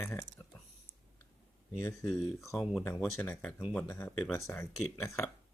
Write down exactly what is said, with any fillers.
นะฮะนี่ก็คือข้อมูลทางโภชนาการทั้งหมดนะฮะเป็นภาษาอังกฤษนะครับ